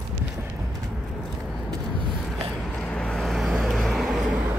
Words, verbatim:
(no speech)